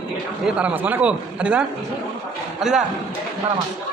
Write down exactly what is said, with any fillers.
Ini tanah mas. Mana ko? Adita? Adita? Tanah mas.